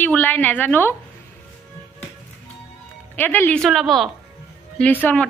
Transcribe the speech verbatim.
ওলাই নাজানো ইয়াতে লিচ ওলাব লিচৰ মতে